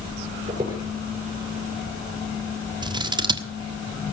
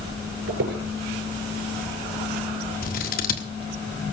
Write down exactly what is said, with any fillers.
(no speech)